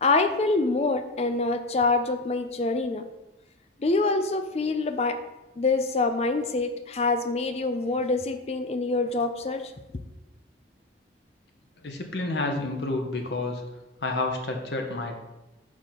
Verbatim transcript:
I feel more in uh, charge of my journey now. Do you also feel by this uh, mindset has made you more disciplined in your job search? Discipline has improved because I have structured my